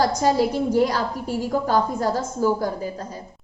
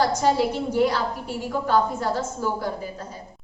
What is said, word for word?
अच्छा है, लेकिन ये आपकी टीवी को काफी ज्यादा स्लो कर देता है।